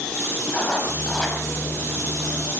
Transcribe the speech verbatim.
(no speech)